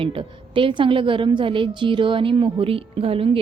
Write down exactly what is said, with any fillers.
तेल चांगलं गरम झाले, जिरं आणि मोहरी घालून घे